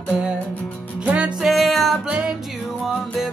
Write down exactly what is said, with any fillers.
there. Can't say I blamed you one bit.